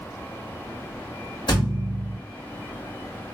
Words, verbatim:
(no speech)